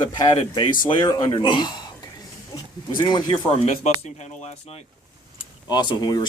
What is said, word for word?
the padded base layer underneath. Oh, okay. Was anyone here for our myth busting panel last night? Awesome. When we were